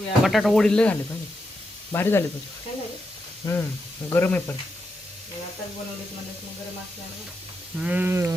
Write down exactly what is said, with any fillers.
बटाटा ओढीला झाले पण भारी झाले पण गरम आहे पण बनवलेत म्हणजे गरम असल्यामुळे